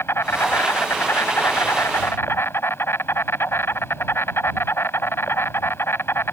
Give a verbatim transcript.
(no speech)